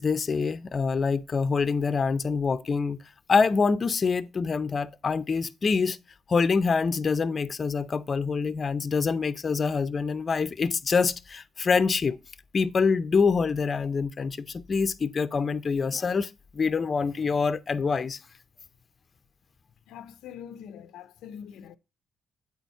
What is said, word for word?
they say, uh, like uh, holding their hands and walking. I want to say to them that, aunties, please, holding hands doesn't makes us a couple. Holding hands doesn't makes us a husband and wife. It's just friendship. People do hold their hands in friendship. So please keep your comment to yourself. We don't want your advice. Absolutely right. Absolutely right.